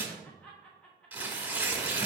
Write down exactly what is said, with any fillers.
(no speech)